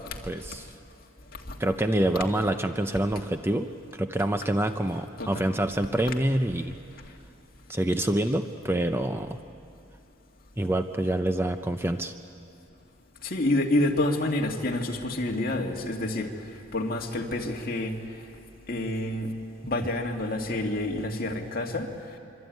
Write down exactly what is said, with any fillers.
pues creo que ni de broma la Champions era un objetivo. Creo que era más que nada como afianzarse en Premier y seguir subiendo, pero igual pues ya les da confianza. Sí, y de, y de todas maneras tienen sus posibilidades, es decir, por más que el P S G eh, vaya ganando la serie y la cierre en casa,